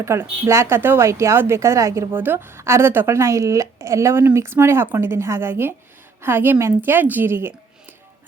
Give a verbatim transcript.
Colour black ಅಥವಾ white ಯಾವ್ದು ಬೇಕಾದರೂ ಆಗಿರ್ಬೋದು ಅರ್ಧ ತಗೊಳ್ಳಿ. ನಾನು ಎಲ್ಲ ಎಲ್ಲವನ್ನು ಮಿಕ್ಸ್ ಮಾಡಿ ಹಾಕ್ಕೊಂಡಿದ್ದೀನಿ. ಹಾಗಾಗಿ ಹಾಗೆ ಮೆಂತ್ಯ, ಜೀರಿಗೆ